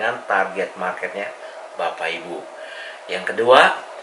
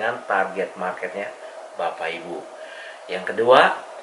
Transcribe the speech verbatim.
dengan target marketnya Bapak Ibu. Yang kedua,